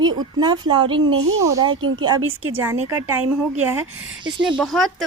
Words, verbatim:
भी उतना फ्लावरिंग नहीं हो रहा है क्योंकि अब इसके जाने का टाइम हो गया है। इसने बहुत